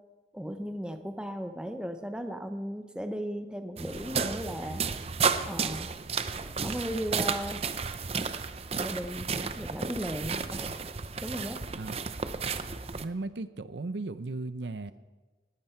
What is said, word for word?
Ủa, nhưng nhà của ba rồi phải, rồi sau đó là ông sẽ đi thêm một điểm nữa là ờ, ông ấy đi uh, đường Thảo Tí Lèn, đúng rồi đó. À, mấy cái chỗ ví dụ như nhà